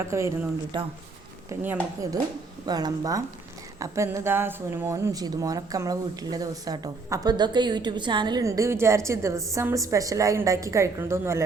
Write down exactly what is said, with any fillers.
ഒക്കെ വരുന്നുണ്ട് കേട്ടോ. പിന്നെ നമുക്ക് ഇത് വിളമ്പാം. അപ്പോൾ ഇന്നിതാ സുനുമോനും ഷിതുമോനൊക്കെ നമ്മളെ വീട്ടിലെ ദിവസം കേട്ടോ. അപ്പോൾ ഇതൊക്കെ യൂട്യൂബ് ചാനലുണ്ട് വിചാരിച്ച് ദിവസം നമ്മൾ സ്പെഷ്യലായി ഉണ്ടാക്കി കഴിക്കുന്നതൊന്നുമല്ല